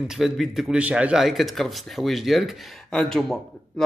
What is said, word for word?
تفاد بيدك ولا شي حاجه، هاي كتكرفس الحوايج ديالك. ها انتم